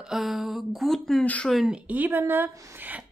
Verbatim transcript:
äh, guten, schönen Ebene.